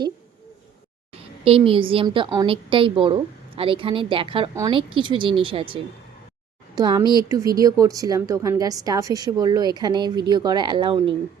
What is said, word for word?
এই মিউজিয়ামটা অনেকটাই বড় আর এখানে দেখার অনেক কিছু জিনিস আছে। তো আমি একটু ভিডিও করছিলাম, তো ওখানকার স্টাফ এসে বলল এখানে ভিডিও করা অ্যালাউ নেই।